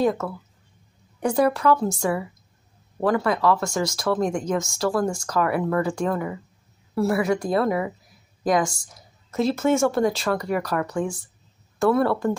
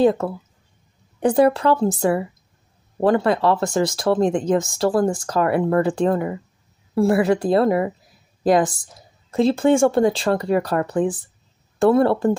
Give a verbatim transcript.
Vehicle. Is there a problem, sir? One of my officers told me that you have stolen this car and murdered the owner. Murdered the owner? Yes. Could you please open the trunk of your car, please? The woman opened